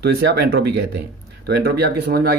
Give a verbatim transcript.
तो इसे आप एंट्रोपी कहते हैं। तो एंट्रोपी आपकी समझ में आ गई।